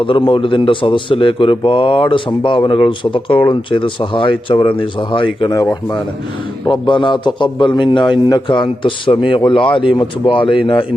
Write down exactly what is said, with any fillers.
ബദർ മൗലിദിൻ്റെ സദസ്സിലേക്ക് ഒരുപാട് സംഭാവനകൾ സ്വതക്കകളും ചെയ്ത് സഹായിച്ചവരെ നീ സഹായിക്കണേ റഹ്മാനെ. റബ്ബനാ തഖബ്ബൽ മിന്നാ ഇന്നക അൻതസ് സമീഉൽ അലീം വതുബ് അലൈനാ.